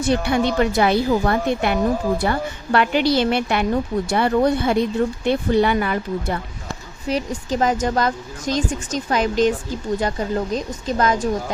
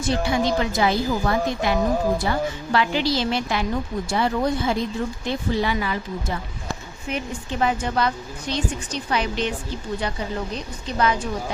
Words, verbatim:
जेठां दी परजाई होवां ते तैनूं पूजा, बाटड़िए मैं तैनूं पूजा, रोज़ हरी द्रुब ते फुल्लां नाल पूजा। फिर इसके बाद जब आप थ्री सिक्सटी फाइव डेज़ की पूजा कर लोगे, उसके बाद जो होता है